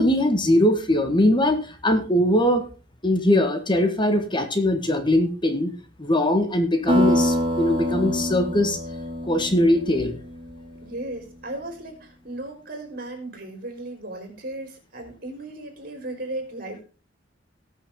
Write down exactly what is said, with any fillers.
He had zero fear. Meanwhile, I'm over here terrified of catching a juggling pin wrong and becoming a s- you know becoming circus cautionary tale. Yes, I was like, local man bravely volunteers and immediately regret life.